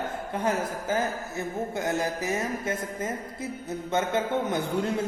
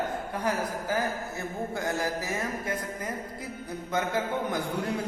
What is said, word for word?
कहा जा सकता है, वो कहलाते हैं, हम कह सकते हैं कि वर्कर को मजदूरी मिल